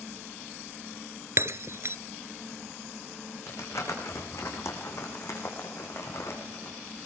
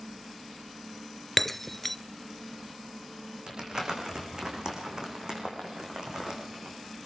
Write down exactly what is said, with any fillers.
(no speech)